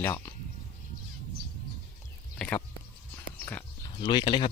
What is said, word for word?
แล้วไปครับก็ลุยกันเลยครับ